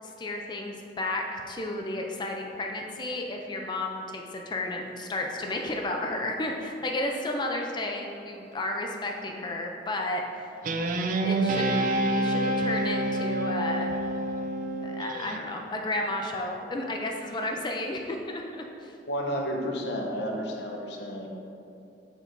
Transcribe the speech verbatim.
steer things back to the exciting pregnancy if your mom takes a turn and starts to make it about her. Like, it is still Mother's Day, you are respecting her, but it shouldn't, it shouldn't turn into, uh, I don't know, a grandma show, I guess is what I'm saying. one hundred percent, I understand what you're saying.